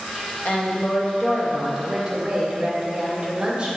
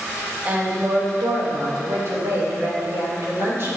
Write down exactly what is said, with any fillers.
And Lord Dorimont went away directly after luncheon.